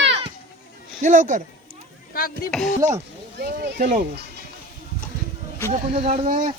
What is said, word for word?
ये लवकर कागदी चलो तुझं कोणतं झाड आहे